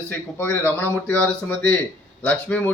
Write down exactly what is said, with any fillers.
శ్రీ కుప్పగిరి రమణమూర్తి గారు, శ్రీమతి లక్ష్మీమూర్తి